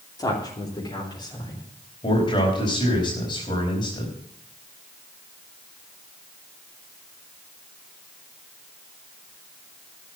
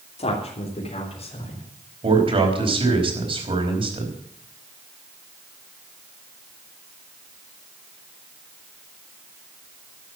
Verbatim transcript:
Such was the countersign. Or dropped his seriousness for an instant.